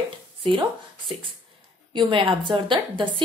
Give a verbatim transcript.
zero six. You may observe that the